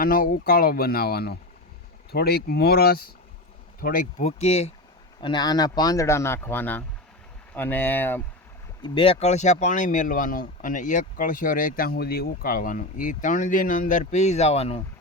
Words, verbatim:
આનો ઉકાળો બનાવવાનો. થોડીક મોરસ, થોડીક ભૂકી અને આના પાંદડા નાખવાના અને બે કળશા પાણી મેળવાનું અને એક કળશો રહેતા સુધી ઉકાળવાનું. એ ત્રણ દિન અંદર પી જવાનું